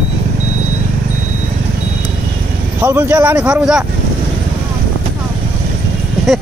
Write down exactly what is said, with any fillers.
फलफुल के लाने खरबुजा